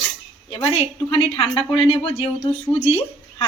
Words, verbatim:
এবারে একটুখানি ঠান্ডা করে নেব, যেহেতু সুজি